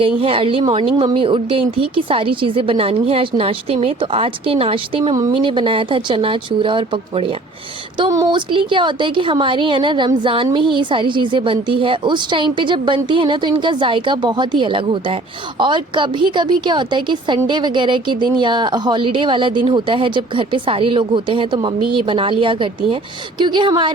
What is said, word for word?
गई हैं। Early morning mummy उठ गई थी कि सारी चीज़ें बनानी है आज नाश्ते में। तो आज के नाश्ते में मम्मी ने बनाया था चना चूरा और पकौड़ियाँ। तो मोस्टली क्या होता है कि हमारे यहाँ ना रमज़ान में ही ये सारी चीज़ें बनती है। उस टाइम पे जब बनती है ना तो इनका जायका बहुत ही अलग होता है। और कभी कभी क्या होता है कि संडे वगैरह के दिन या हॉलीडे वाला दिन होता है जब घर पे सारे लोग होते हैं तो मम्मी ये बना लिया करती हैं, क्योंकि हमारे